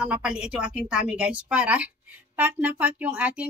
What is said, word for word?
Mapaliit yung aking tummy guys para pack na pack yung ating